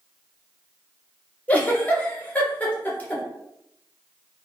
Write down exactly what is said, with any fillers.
(no speech)